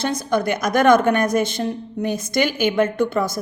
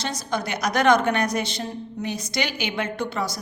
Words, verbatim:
or the other organization may still able to process